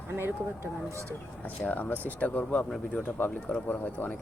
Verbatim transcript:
আমি এরকম একটা মানুষ চাই। আচ্ছা, আমরা চেষ্টা করব আপনার ভিডিওটা পাবলিক করার পর হয়তো অনেক